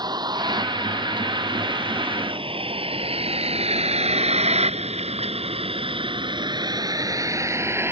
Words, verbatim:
(no speech)